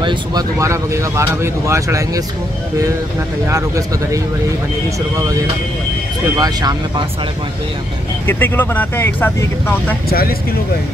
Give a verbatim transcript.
भाई सुबह दोबारा बगेगा, बारह बजे दोबारा चढ़ाएंगे इसको, फिर अपना तैयार होकर इसका गरेगी वरेगी बनेगी शुरुआ वगैरह। उसके बाद शाम में पाँच साढ़े पाँच बजे यहाँ पर। कितने किलो बनाते हैं एक साथ, ये कितना होता है? चालीस किलो का है।